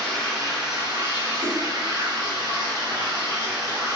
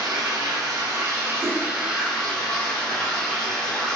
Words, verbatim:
(no speech)